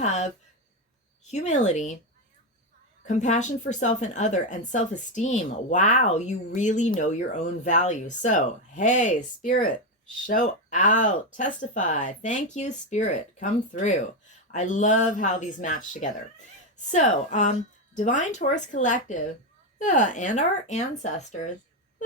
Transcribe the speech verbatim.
have humility, compassion for self and other, and self-esteem. Wow, you really know your own value. So, hey, Spirit, show out, testify. Thank you, Spirit. Come through. I love how these match together. So, um, Divine Taurus Collective uh, and our ancestors